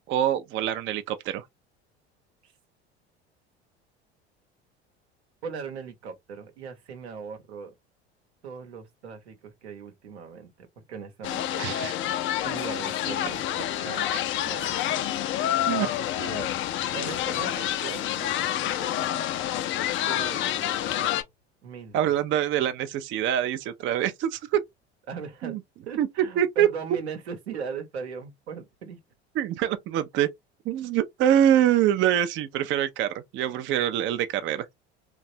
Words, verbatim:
o volar un helicóptero? Volar un helicóptero y así me ahorro todos los tráficos que hay últimamente, porque honestamente mil. Hablando de la necesidad, dice otra vez. Perdón, mi necesidad estaría un Puerto Rico. Ya lo noté. No, yo sí, prefiero el carro. Yo prefiero el, el de carrera.